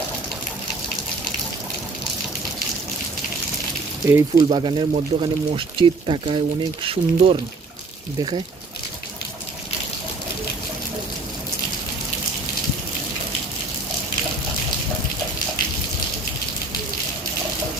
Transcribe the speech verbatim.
এই ফুল বাগানের মধ্যখানে মসজিদ থাকায় অনেক সুন্দর দেখায়।